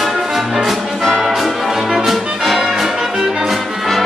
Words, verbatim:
(no speech)